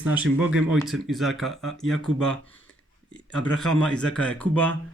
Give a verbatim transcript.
naszym Bogiem, Ojcem Izaka, Jakuba, Abrahama, Izaka, Jakuba.